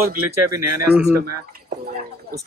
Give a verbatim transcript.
glitch है, अभी नया नया सिस्टम है, तो